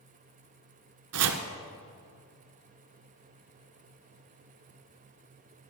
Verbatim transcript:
(no speech)